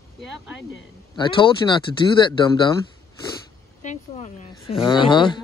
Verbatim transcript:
Yep, I did. I told you not to do that, dum-dum. Thanks a lot, Madison. Uh-huh.